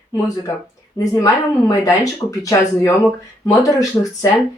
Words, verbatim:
Музика. На знімальному майданчику під час зйомок моторошних сцен